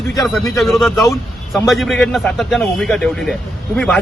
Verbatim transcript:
विचारसरणीच्या विरोधात जाऊन संभाजी ब्रिगेडनं सातत्यानं भूमिका ठेवलेली आहे. तुम्ही